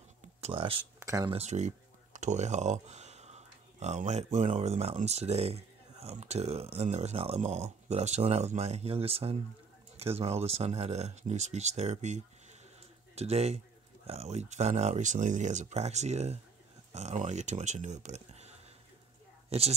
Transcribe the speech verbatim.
slash kind of mystery toy haul. Um, we went over the mountains today, um, to, and there was an outlet mall that I was chilling out with my youngest son, because my oldest son had a new speech therapy today. Uh, we found out recently that he has apraxia. Uh, I don't want to get too much into it, but it's just